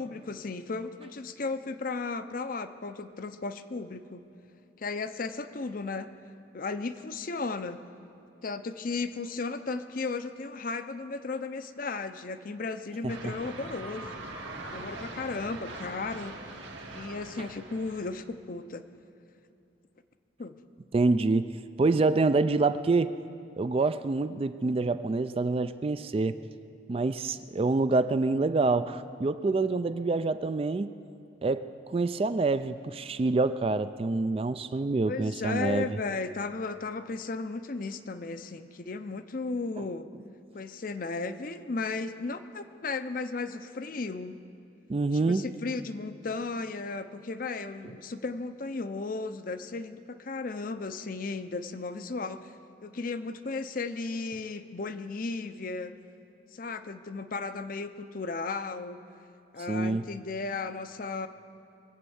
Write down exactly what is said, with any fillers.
público, assim, foi um dos motivos que eu fui para para lá, por conta do transporte público, que aí acessa tudo, né? Ali funciona. Tanto que funciona, tanto que hoje eu tenho raiva do metrô da minha cidade. Aqui em Brasília o metrô é horroroso. Demora pra caramba, caro. E assim, eu fico, eu fico puta. Entendi. Pois é, eu tenho vontade de ir lá porque eu gosto muito de comida japonesa, tá, tenho vontade de conhecer. Mas é um lugar também legal. E outro lugar que eu tenho vontade de viajar também é conhecer a neve pro Chile, ó, cara. Tem um, é um sonho meu Pois conhecer a é, neve. velho. Tava, eu tava pensando muito nisso também, assim. Queria muito conhecer neve, mas não é neve, mas mais o frio. Tipo esse Uhum. frio de montanha, porque, velho, super montanhoso, deve ser lindo pra caramba, assim, hein? Deve ser mó visual. Eu queria muito conhecer ali Bolívia, saca? Tem uma parada meio cultural, a Sim. entender a nossa